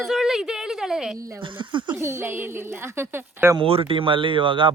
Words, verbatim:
ಸುಳ್ಳು ಇದೆ ಹೇಳಿದಾಳೆ. ಇಲ್ಲ ಇಲ್ಲ ಹೇಳಿಲ್ಲ. ಮೂರು ಟೀಮ್ ಅಲ್ಲಿ ಇವಾಗ